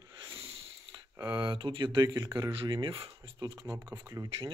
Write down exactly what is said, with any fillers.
Тут є декілька режимів. Ось тут кнопка включення.